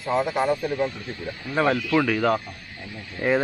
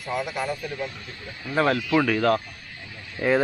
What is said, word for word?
സാധാരണ കാലാവസ്ഥയിൽ നല്ല വലിപ്പമുണ്ട് ഇതാ.